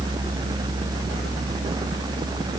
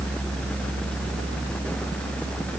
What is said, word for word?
(no speech)